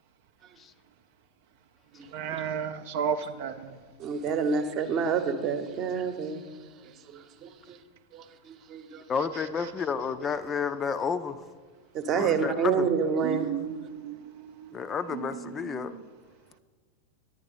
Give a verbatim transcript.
Man, it's all for nothing. That'll mess up my other bet. The only thing messed me up was goddamn that over. Because I had Miami to win. That under messing me up.